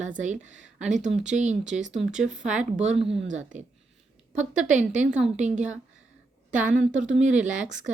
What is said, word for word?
जाईल आणि तुमचे इंचेस, तुमचे फॅट बर्न होऊन जातील. फक्त टेन टेन काउंटिंग घ्या. त्यानंतर तुम्ही रिलॅक्स करा.